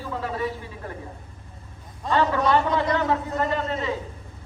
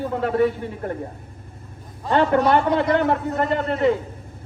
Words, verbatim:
ਬੰਦਾ ਵਿਦੇਸ਼ ਵੀ ਨਿਕਲ ਗਿਆ। ਹਾਂ ਪ੍ਰਮਾਤਮਾ ਜਿਹੜਾ ਮਰਜ਼ੀ ਸਜ਼ਾ ਦੇ ਦੇ,